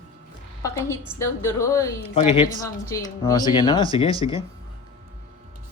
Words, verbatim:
Paki-hits daw, Duroy. Paki-hits? Sabi ni Ma'am Jane. Oh, sige na, sige, sige.